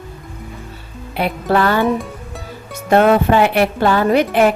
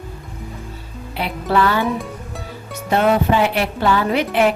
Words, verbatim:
eggplant, stir fry eggplant with egg.